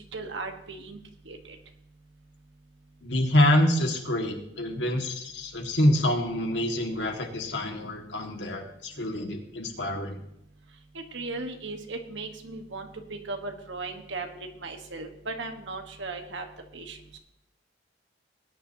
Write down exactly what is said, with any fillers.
digital art being created? Behance is great. I've been, s- I've seen some amazing graphic design work on there. It's really d- inspiring. It really is. It makes me want to pick up a drawing tablet myself, but I'm not sure I have the patience.